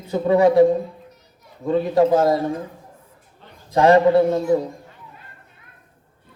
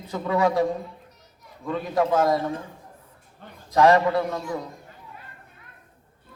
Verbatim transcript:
సుప్రభాతము, గురుగీత పారాయణము, ఛాయాపటం నందు